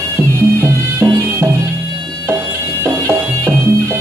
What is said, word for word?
(no speech)